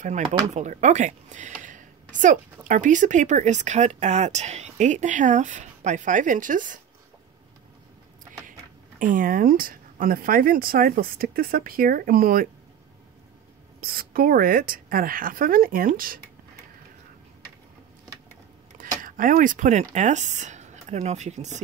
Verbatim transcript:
find my bone folder. Okay, so our piece of paper is cut at eight and a half by five inches. And on the five inch side, we'll stick this up here and we'll score it at a half of an inch. I always put an S, I don't know if you can see